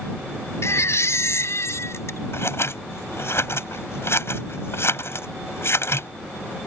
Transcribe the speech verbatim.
(no speech)